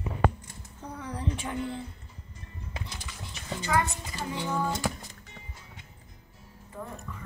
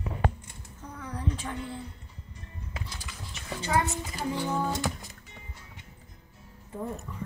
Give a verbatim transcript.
Hold on, let me try me in. Try me coming on. Don't.